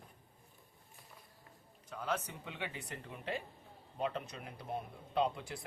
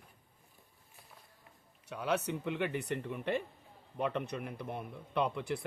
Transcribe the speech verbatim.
చాలా సింపుల్గా డీసెంట్గా ఉంటాయి. బాటమ్ చూడండి ఎంత బాగుందో. టాప్ వచ్చేసి